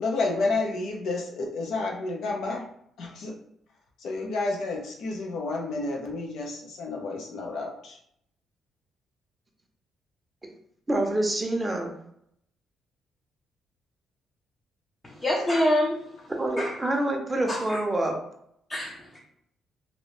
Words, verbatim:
Look like when I leave, this it's hard for me to come back. So you guys can excuse me for one minute. Let me just send a voice note out. Prophetess Gina. Yes, ma'am. How do I put a photo up?